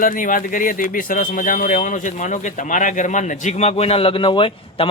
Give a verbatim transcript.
કલરની વાત કરીએ તો એ બી સરસ મજાનો રહેવાનો છે. માનો કે તમારા ઘરમાં નજીકમાં કોઈના લગ્ન હોય,